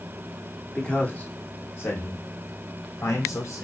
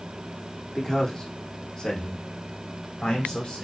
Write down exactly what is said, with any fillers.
"Because," said he, "I am so sick."